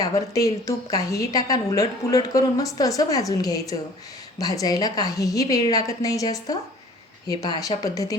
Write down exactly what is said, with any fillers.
त्यावर तेल तूप काहीही टाका, उलट पुलट करून मस्त असं भाजून घ्यायचं. भाजायला काहीही वेळ लागत नाही जास्त. हे पहा, अशा पद्धतीने